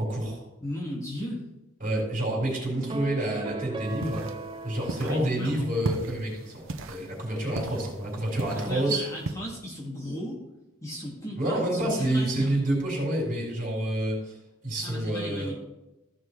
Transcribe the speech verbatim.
En cours. Mon Dieu. Ouais, genre, mec, je te montrerai la, la tête des livres. Genre, c'est vraiment des livres. Euh, mec, la couverture est atroce. La couverture est atroce. atroce, ils sont gros, ils sont compacts. Non, même pas, c'est des livres de poche en vrai, mais genre, euh, ils sont. Ah, bah, euh,